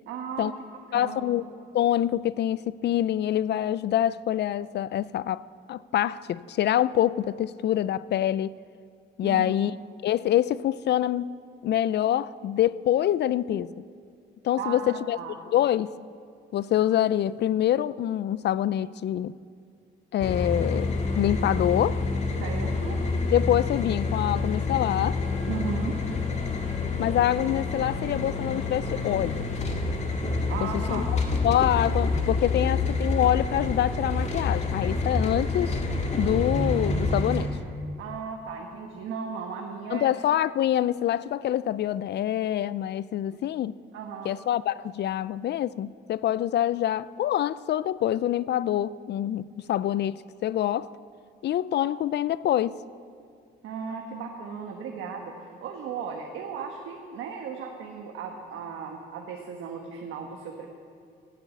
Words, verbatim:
Então, faça um tônico que tem esse peeling, ele vai ajudar a esfoliar essa, essa a, a parte, tirar um pouco da textura da pele. E aí, esse, esse funciona melhor depois da limpeza. Então, se você tivesse os dois, você usaria primeiro um, um sabonete é, limpador, depois você vinha com a água micelar, uhum. mas a água micelar seria boa se ela não tivesse óleo. Você só, só a água, porque tem as que tem um óleo para ajudar a tirar a maquiagem. Aí isso é antes do, do sabonete. Ah, tá, entendi. Não, não, a minha... Então é só a aguinha micelar, tipo aqueles da Bioderma, esses assim, uhum. que é só a base de água mesmo. Você pode usar já ou antes ou depois do limpador, um, um sabonete que você gosta. E o tônico vem depois. Ah, que bacana, obrigada. Ô Ju, olha, eu acho que, né, eu já tenho a, a, a decisão de final do seu